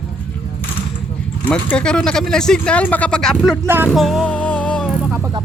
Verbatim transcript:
Magkakaroon na kami ng signal, makapag-upload na ako. Makapag-upload.